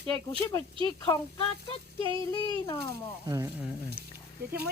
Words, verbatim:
Chị cũng sẽ phải chị không có cách chị ly nào mà. Ừ ừ ừ. Chị thêm